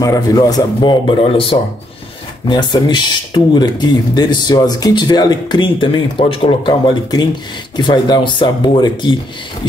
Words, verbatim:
maravilhosa, abóbora, olha só, nessa mistura aqui, deliciosa. Quem tiver alecrim também, pode colocar um alecrim, que vai dar um sabor aqui